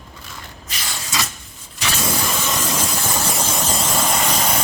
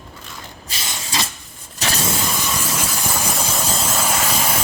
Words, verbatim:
(no speech)